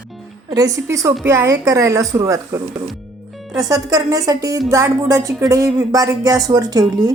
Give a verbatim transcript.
Recipe सोपी आहे, करायला सुरुवात करू. प्रसाद करण्यासाठी जाड बुडाची कढई बारीक गॅसवर ठेवली.